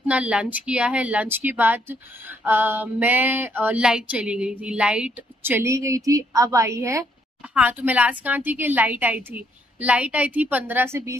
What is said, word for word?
अपना लंच किया है। लंच के बाद आ, मैं आ, लाइट चली गई थी लाइट चली गई थी अब आई है। हाँ, तो मैं लास्ट कहाँ थी कि लाइट आई थी लाइट आई थी पंद्रह से बीस